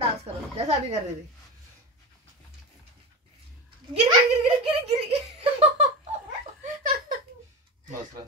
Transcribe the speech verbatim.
Dance करो जैसा अभी कर रहे थे। गिर गिर गिर गिर गिर बस